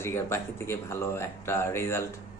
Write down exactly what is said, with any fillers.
পত্রিকার বাকি থেকে ভালো একটা রেজাল্ট